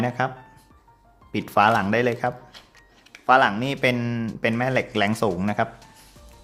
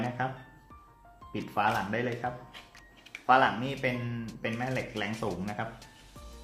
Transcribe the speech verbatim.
นะครับปิดฝาหลังได้เลยครับฝาหลังนี่เป็นเป็นแม่เหล็กแรงสูงนะครับ